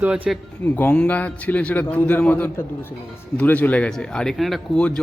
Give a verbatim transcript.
দেখতে পাচ্ছি গঙ্গা ছিলেন, সেটা দুধের মতো দূরে চলে গেছে, আর এখানে একটা কুয়োর